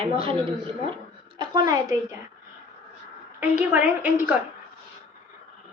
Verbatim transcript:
আমি ওখানে দিম রিমোট এখন আয় দেইটা এঙ্কি করেন এঙ্কি কর